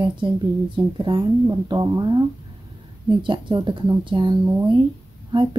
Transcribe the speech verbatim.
ចេញពីចង្ក្រានបន្ទាប់មកយើងចាក់ចូលទៅក្នុងចានមួយហើយ